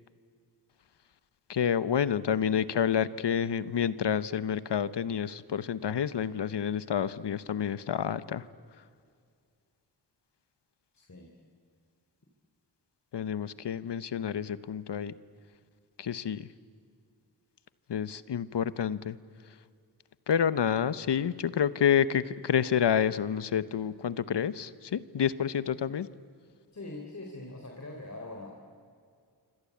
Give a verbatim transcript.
Que bueno, también hay que hablar que mientras el mercado tenía esos porcentajes, la inflación en Estados Unidos también estaba alta. Tenemos que mencionar ese punto ahí, que sí, es importante. Pero nada, sí, yo creo que, que crecerá eso. No sé, ¿tú cuánto crees? ¿Sí? ¿Diez por ciento también?